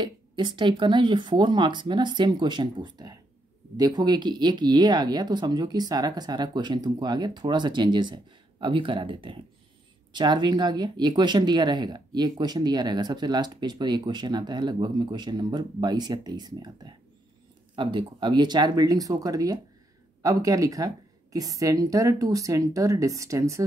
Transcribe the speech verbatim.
इस टाइप का ना ये फोर मार्क्स में ना सेम क्वेश्चन पूछता है। देखोगे कि एक ये आ गया तो समझो कि सारा का सारा क्वेश्चन तुमको आ गया, थोड़ा सा चेंजेस है, अभी करा देते हैं। चार विंग आ गया, ये क्वेश्चन दिया रहेगा, ये क्वेश्चन दिया रहेगा, सबसे लास्ट पेज पर ये क्वेश्चन आता है, लगभग में क्वेश्चन नंबर बाईस या तेईस में आता है। अब देखो, अब ये चार बिल्डिंग शो कर दिया। अब क्या लिखा कि सेंटर टू सेंटर डिस्टेंस